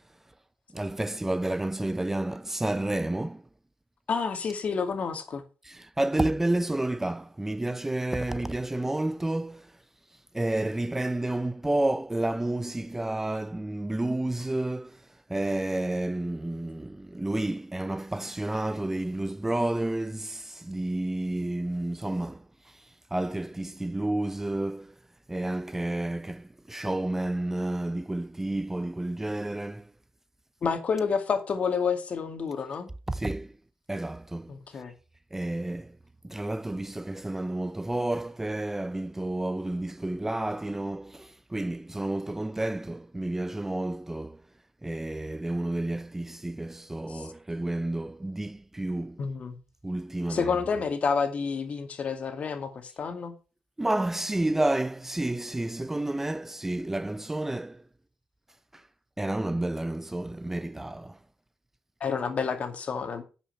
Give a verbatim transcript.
al Festival della canzone italiana Sanremo. Ah, sì, sì, lo conosco. Ha delle belle sonorità, mi piace, mi piace molto, eh, riprende un po' la musica mm, blues, ehm, lui è un appassionato dei Blues Brothers, di mm, insomma altri artisti blues e anche che- showman eh, di quel tipo, di quel genere. Ma è quello che ha fatto Volevo essere un duro, no? Sì, esatto. Ok. E, tra l'altro ho visto che sta andando molto forte, ha vinto, ha avuto il disco di platino, quindi sono molto contento, mi piace molto ed è uno degli artisti che sto seguendo di più Mhm. Secondo te ultimamente. meritava di vincere Sanremo quest'anno? Ma sì, dai, sì, sì, secondo me sì, la canzone era una bella canzone, meritava. Era una bella canzone.